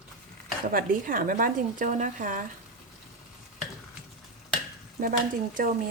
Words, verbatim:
สวัสดีค่ะแม่บ้านจิงโจ้นะคะแม่บ้านจิงโจ้มี